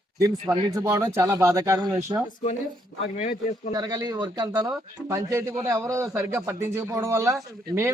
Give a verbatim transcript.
దీన్ని స్పందించకపోవడం చాలా బాధాకరమైన విషయం. తీసుకొని మాకు మేమే చేసుకుని జరగాలి ఈ వర్క్ అంతాను. పంచాయతీ కూడా ఎవరు సరిగ్గా పట్టించకపోవడం వల్ల మేము